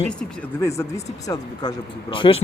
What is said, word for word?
двісті п'ятдесят, дивись, за двісті п'ятдесят, каже, буду брати.